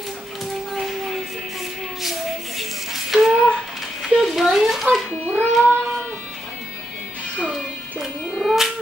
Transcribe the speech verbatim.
Ya banyak ah curang. Curang.